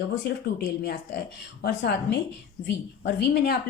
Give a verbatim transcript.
वो सिर्फ to tell में आता है, और साथ में वी, और वी मैंने आप